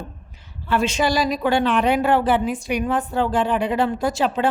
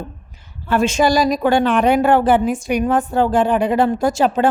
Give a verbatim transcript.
ఆ విషయాలన్నీ కూడా నారాయణరావు గారిని శ్రీనివాసరావు గారు అడగడంతో చెప్పడం